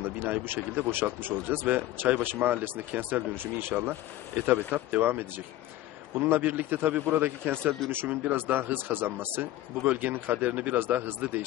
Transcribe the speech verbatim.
Binayı bu şekilde boşaltmış olacağız ve Çaybaşı Mahallesi'nde kentsel dönüşüm inşallah etap etap devam edecek. Bununla birlikte tabii buradaki kentsel dönüşümün biraz daha hız kazanması, bu bölgenin kaderini biraz daha hızlı değiştirmesi.